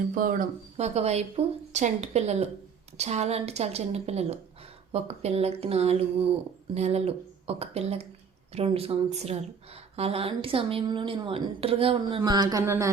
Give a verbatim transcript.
పోవడం. ఒకవైపు చంటి పిల్లలు, చాలా అంటే చాలా చిన్న పిల్లలు, ఒక పిల్లకి నాలుగు నెలలు, ఒక పిల్లకి రెండు సంవత్సరాలు. అలాంటి సమయంలో నేను ఒంటరిగా ఉన్నాను. మాకన్నా